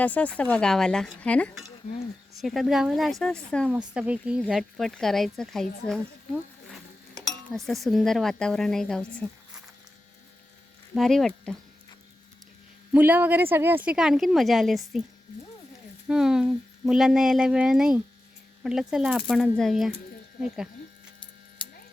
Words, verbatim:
असं असतं बा गावाला, है ना. शेतात गावाला असं असतं, मस्तपैकी झटपट करायचं, खायचं. असं सुंदर वातावरण आहे गावचं, भारी वाटतं. मुलं वगैरे सगळे असली का आणखीन मजा आली असती. हां, मुलांना यायला वेळ नाही, म्हटलं चला आपणच जाऊया, नाही का.